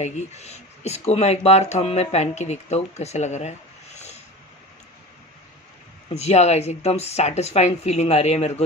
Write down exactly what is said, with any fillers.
जाएगी। इसको मैं एक बार थंब में पहन के देखता हूँ कैसे लग रहा है। जी हाँ गाइस, एकदम सेटिस्फाइंग फीलिंग आ रही है मेरे को।